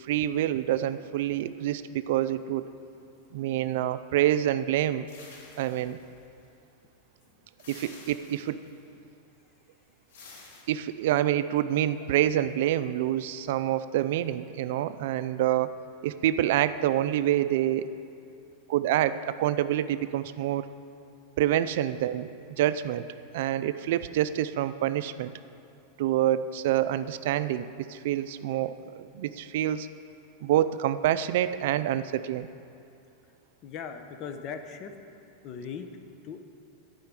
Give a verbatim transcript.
free will doesn't fully exist because it would mean uh, praise and blame. I mean, if it, it if it if I mean it would mean praise and blame lose some of the meaning, you know. And uh, if people act the only way they could act, accountability becomes more prevention than judgment, and it flips justice from punishment towards uh, understanding, which feels more which feels both compassionate and unsettling. Yeah, because that shift lead to